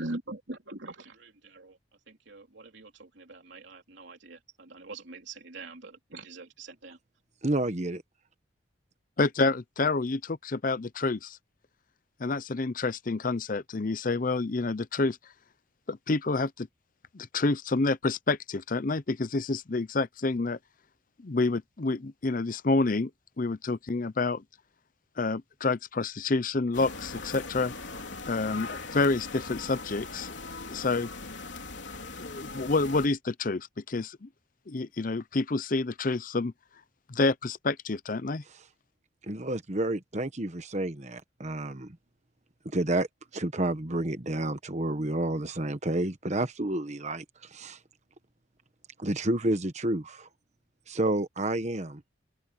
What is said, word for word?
room, Daryl. I think you're, whatever you're talking about, mate, I have no idea. And it wasn't me that sent you down, but you deserve to be sent down. No, I get it. But uh, Daryl, you talked about the truth, and that's an interesting concept. And you say, well, you know, the truth, but people have the the truth from their perspective, don't they? Because this is the exact thing that we were, we you know, this morning we were talking about uh, drugs, prostitution, locks, et cetera, um, various different subjects. So, what what is the truth? Because you, you know, people see the truth from their perspective, don't they? No, it's very. Thank you for saying that, um, because that could probably bring it down to where we're all on the same page. But absolutely, like, the truth is the truth. So I am